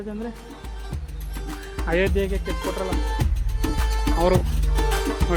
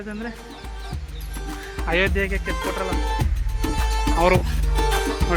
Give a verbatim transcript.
ಅಂದರೆ ಅಯೋಧ್ಯೆಗೆ ಕೆತ್ಕೊಟ್ರಲ್ಲ ಅವರು